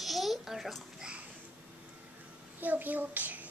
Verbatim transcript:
K 二十号，要不要看？